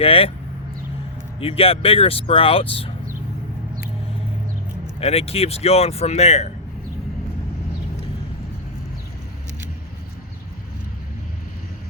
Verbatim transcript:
Okay, you've got bigger sprouts, and it keeps going from there.